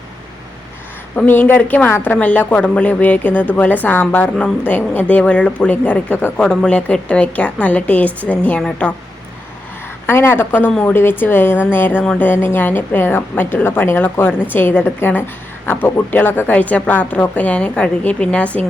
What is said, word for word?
അപ്പോൾ മീൻ കറിക്ക് മാത്രമല്ല കുടംപുളി ഉപയോഗിക്കുന്നത്, ഇതുപോലെ സാമ്പാറിനും ഇതേപോലെയുള്ള പുളിയും കറിക്കൊക്കെ കുടംപുളിയൊക്കെ ഇട്ട് വയ്ക്കാൻ നല്ല ടേസ്റ്റ് തന്നെയാണ് കേട്ടോ. അങ്ങനെ അതൊക്കെ ഒന്ന് മൂടി വെച്ച് വേകുന്ന നേരം കൊണ്ട് തന്നെ ഞാൻ മറ്റുള്ള പണികളൊക്കെ ഓരോന്ന് ചെയ്തെടുക്കുകയാണ്. അപ്പോൾ കുട്ടികളൊക്കെ കഴിച്ച പാത്രമൊക്കെ ഞാൻ കഴുകി പിന്നെ ആ സിങ്ക്